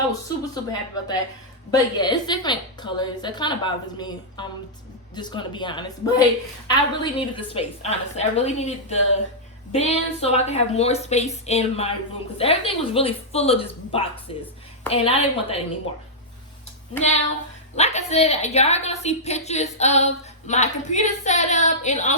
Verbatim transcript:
I was super, super happy about that. But yeah, it's different colors. That kind of bothers me. I'm just going to be honest. But I really needed the space, honestly. I really needed the bin so I could have more space in my room. Because everything was really full of just boxes. And I didn't want that anymore. Now, like I said, y'all are going to see pictures of my computer setup and all